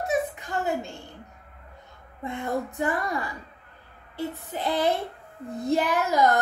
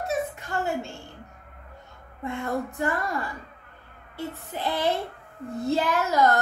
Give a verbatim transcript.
What does colour mean? Well done. It's a yellow.